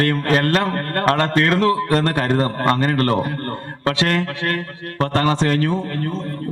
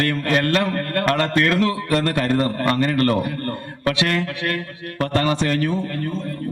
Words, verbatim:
എല്ലാം അവിടെ തീർന്നു എന്ന് കരുതാം, അങ്ങനെയുണ്ടല്ലോ. പക്ഷേ പത്താം ക്ലാസ് കഴിഞ്ഞു,